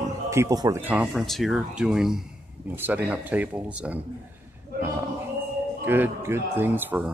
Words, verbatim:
people for the conference here, doing, you know, setting up tables and um, good, good things for